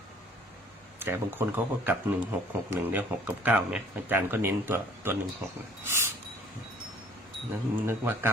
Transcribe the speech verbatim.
แต่บางคนเขาก็กลับหนึ่งหกหกหนึ่งเนี่ยหกกับเก้าไหมอาจารย์ก็เน้นตัวตัวหนึ่งหกนะนึกว่าเก้า